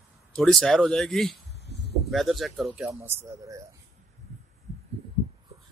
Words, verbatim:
थोड़ी सैर हो जाएगी। वेदर चेक करो क्या मस्त वेदर है यार।